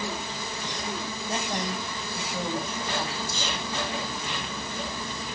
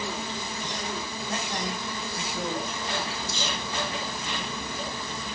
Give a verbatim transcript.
That time, so